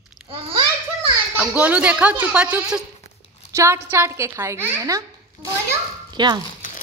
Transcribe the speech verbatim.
अब गोलू देखो चुपा चुप चाट चाट के खाएगी, है ना? बोलो क्या?